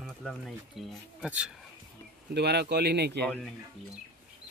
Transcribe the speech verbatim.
मतलब नहीं किए। अच्छा, दोबारा कॉल ही नहीं किया? कॉल नहीं किया।